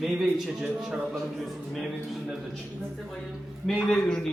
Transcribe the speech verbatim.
Meyve içecek, şarapların biliyorsunuz meyve ürünleri de çıkıyor. Meyve ürünü